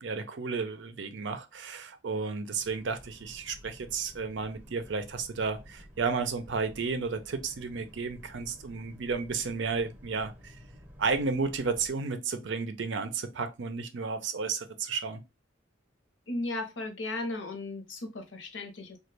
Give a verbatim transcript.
ja, der coole wegen mache. Und deswegen dachte ich, ich spreche jetzt, äh, mal mit dir. Vielleicht hast du da, ja, mal so ein paar Ideen oder Tipps, die du mir geben kannst, um wieder ein bisschen mehr, ja, eigene Motivation mitzubringen, die Dinge anzupacken und nicht nur aufs Äußere zu schauen. Ja, voll gerne und super verständlich.